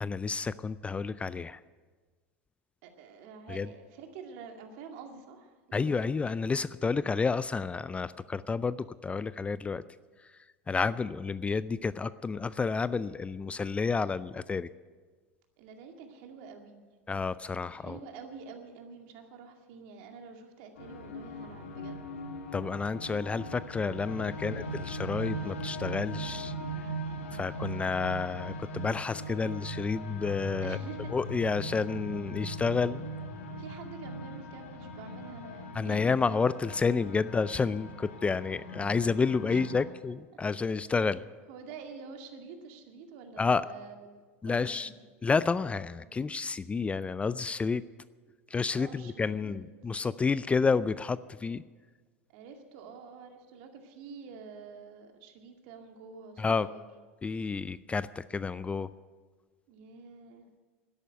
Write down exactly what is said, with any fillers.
أنا لسه كنت هاقول لِك عليها. آآ ه بجد. فاكر أو فاهم قصدي صح؟ اللي أيوه، هي أيوه، أنا لسه كنت هاقول لِك عليها أصلًا، أنا أنا افتكرتها برضه كنت هاقول لِك عليها دلوقتي. ألعاب الأولمبياد دي كانت أكتر من أكتر الألعاب ال المسلية على الأتاري. الأتاري كان حلو أوي، آه بصراحة آه. حلو أوي، أوي، أوي، مش عارفة راح فين، يعني أنا لو شُفت أتاري والله هالعب بجد. طب أنا عندي سؤال، هل فاكرة لمّا كانت الشرايط ما بتشتغلش، فكنا كنت بالحس كده الشريط ب ببُقي عشان يشتغل؟ في حد كان بيعمل كده ما كنتش باعملها أنا بقى. أنا ياما عورت لساني بجد عشان كنت يعني عايز أبِلّه بأي شكل عشان يشتغل. هو ده إيه اللي هو الشريط، الشريط والّا ال آه. لأ والّا الش الCD؟ لأ طبعًا يعني أكيد مش الCD يعني أنا قصدي الشريط، اللي هو آه الشريط اللي الشريط. كان مستطيل كده وبيتحط فيه. عرفته آه، آه عرفته، اللي هو كان فيه شريط كده من جوّه آه. صغيّر. في كارتة كده من جوّه. ياه!